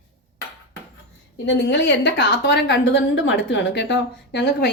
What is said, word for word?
പിന്നെ നിങ്ങൾ എൻ്റെ കാത്തോരം കണ്ടുകൊണ്ട് മടുത്ത് കാണും കേട്ടോ. ഞങ്ങൾക്ക്